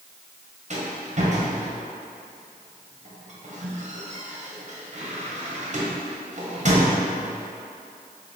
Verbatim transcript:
(no speech)